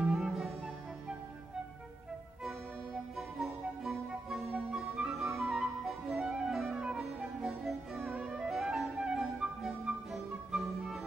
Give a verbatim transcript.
(no speech)